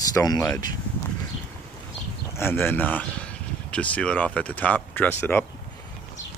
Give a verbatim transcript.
stone ledge. And then uh, just seal it off at the top, dress it up,